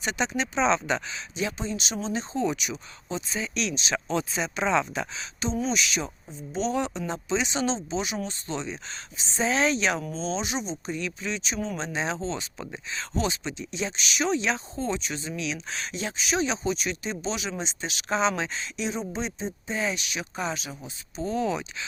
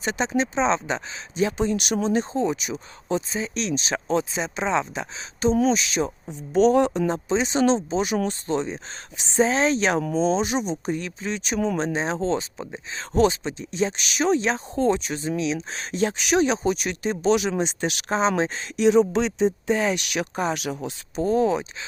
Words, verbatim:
Це так неправда. Я по-іншому не хочу. Оце інше. Оце правда. Тому що в Бо... написано в Божому Слові. Все я можу в укріплюючому мене Господи. Господі, якщо я хочу змін, якщо я хочу йти Божими стежками і робити те, що каже Господь,